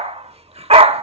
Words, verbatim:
(no speech)